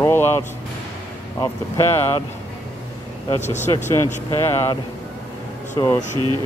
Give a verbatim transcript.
Roll out off the pad. That's a six inch pad, so she